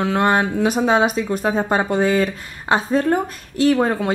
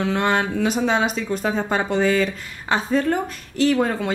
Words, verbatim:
no, han, no se han dado las circunstancias para poder hacerlo y bueno, como